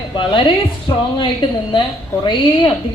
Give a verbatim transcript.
വളരെ സ്ട്രോങ് ആയിട്ട് നിന്ന് കുറേ അധികം